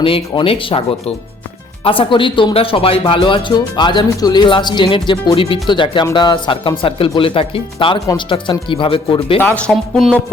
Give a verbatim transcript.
অনেক অনেক স্বাগত। আশা করি তোমরা সবাই ভালো আছো। আজ আমি চলে ক্লাস টেনের যে পরিবৃত্ত, যাকে আমরা সার্কাম সার্কেল বলে থাকি, তার কনস্ট্রাকশন কিভাবে করবে তার সম্পূর্ণ